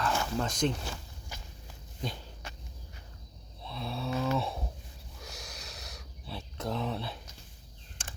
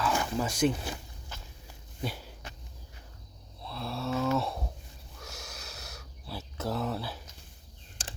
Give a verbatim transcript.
masing nih. Wow, my god.